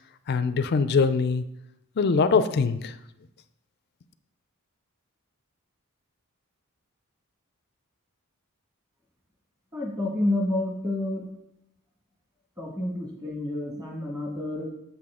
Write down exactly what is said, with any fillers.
and different journey, a lot of things. Uh, talking about uh, talking to strangers and another